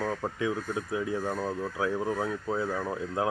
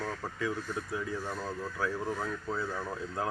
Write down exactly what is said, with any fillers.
പട്ടി ഉരുക്കെടുത്ത് തേടിയതാണോ അതോ ഡ്രൈവർ ഉറങ്ങിപ്പോയതാണോ എന്താണ്